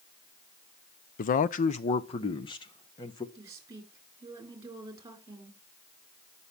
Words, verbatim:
The vouchers were produced, and for... You speak. You let me do all the talking.